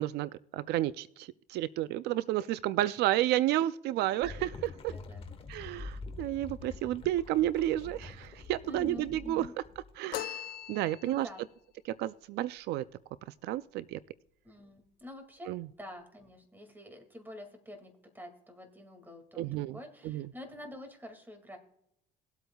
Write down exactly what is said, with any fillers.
Нужно ог ограничить территорию, потому что она слишком большая, и я не успеваю. Я его попросила: "Бей ко мне ближе, я туда не Мгм. добегу". Да, я Ну поняла, что да. это всё-таки, оказывается, большое такое пространство бегать. М. Ну, вообще, М. да, конечно. Если тем более соперник пытается то в один угол, то в Мгм, другой. мгм. Но это надо очень хорошо играть.